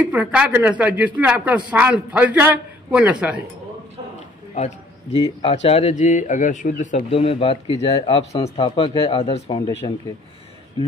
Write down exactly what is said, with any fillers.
प्रकार का नशा जिसमें आपका सांस फंस जाए वो नशा है। जी आचार्य जी, अगर शुद्ध शब्दों में बात की जाए, आप संस्थापक है आदर्श फाउंडेशन के,